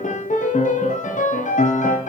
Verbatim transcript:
(no speech)